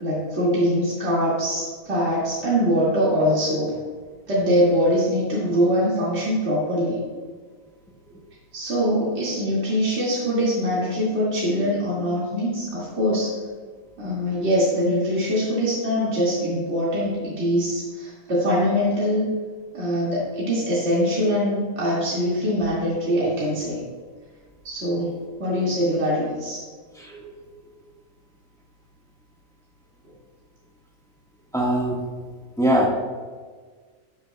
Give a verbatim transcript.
like proteins, carbs, fats, and water also, that their bodies need to grow and function properly. So, is nutritious food is mandatory for children or not? Means, of course, uh, yes, the nutritious food is not just important; it is the fundamental. Uh, the, it is essential and absolutely mandatory, I can say. So, what do you say regarding this? Um, yeah,